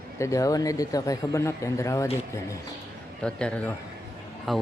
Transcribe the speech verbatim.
તે દે આવવા નહીં દેતા કાંઈ ખબર નહોતી અંદર આવવા દે કે નહીં. તો અત્યારે તો